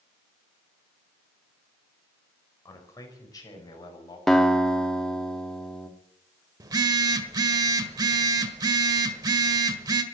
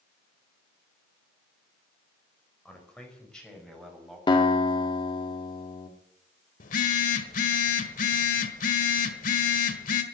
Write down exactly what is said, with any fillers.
On a clanking chain they let a local...